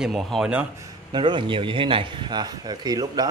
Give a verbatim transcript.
mồ hôi nó nó rất là nhiều như thế này à, khi lúc đó